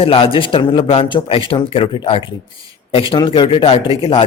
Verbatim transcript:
largest terminal branch of external carotid artery. External carotid artery के